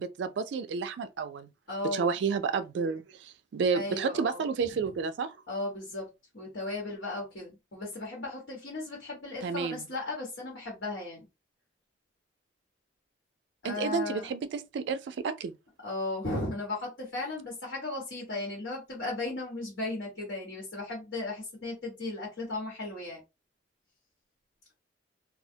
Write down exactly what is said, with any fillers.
بتضبّطي اللحمة الأول، آه. بتشوّحيها بقى ب ب أيوه بتحطّي بصل آه. وفلفل وكده صح؟ آه بالضبط، وتوابل بقى وكده، وبس باحب أحط في ناس بتحب القرفة وناس تمام. لأ، بس أنا باحبها يعني. أنتِ إيه ده أنتِ آآ بتحبي تيستة القرفة في الأكل؟ آه، أنا باحط فعلًا بس حاجة بسيطة، يعني اللي هو بتبقى باينة ومش باينة كده يعني، بس باحب باحس إن هي بتدّي الأكل طعم حلو يعني.